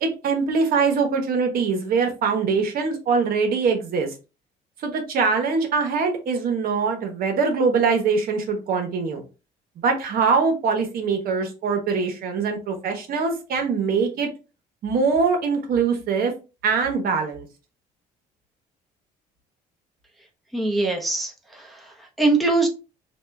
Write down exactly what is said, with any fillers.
It amplifies opportunities where foundations already exist. So the challenge ahead is not whether globalization should continue, but how policymakers, corporations, and professionals can make it more inclusive and balanced. Yes. Inclus-